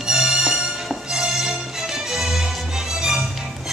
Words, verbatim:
(no speech)